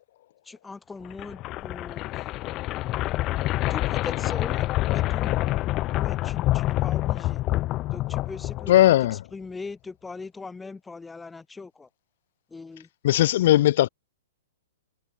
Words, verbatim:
Tu entres en mode où tout peut être sérieux, mais, tout, mais tu, tu n'es pas obligé. Donc tu peux simplement Ouais. t'exprimer, te parler toi-même, parler à la nature, quoi. Et Mais c'est ça- mais, mais t'as